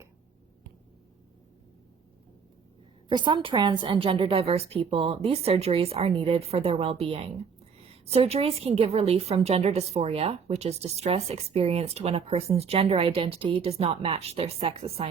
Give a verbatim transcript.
For some trans and gender diverse people, these surgeries are needed for their well-being. Surgeries can give relief from gender dysphoria, which is distress experienced when a person's gender identity does not match their sex assignment.